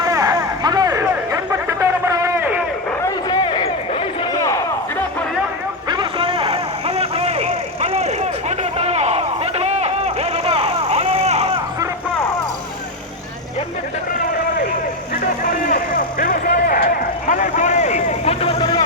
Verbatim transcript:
விவசாய